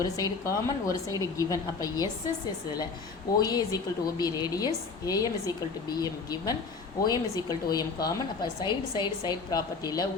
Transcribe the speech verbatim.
ஒரு side common, ஒரு side given. அப்போ எஸ்எஸ்எஸ்ஸில் OA is equal to OP radius, AM is equal to PM given, OEM is equal to OEM common. அப்போ side side side ப்ராப்பர்ட்டியில்